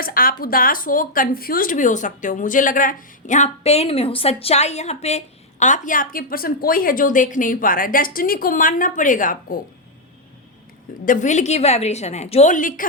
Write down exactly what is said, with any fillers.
आप उदास हो, कंफ्यूज्ड भी हो सकते हो, मुझे लग रहा है यहाँ पेन में हो, सच्चाई यहाँ पे आप या आपके पर्सन कोई है जो देख नहीं पा रहा है। डेस्टिनी को मानना पड़ेगा आपको, द विल की वाइब्रेशन है, जो लिखा